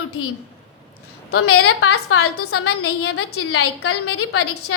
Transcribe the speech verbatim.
उठी तो मेरे पास फालतू समय नहीं है, वह चिल्लाई। कल मेरी परीक्षा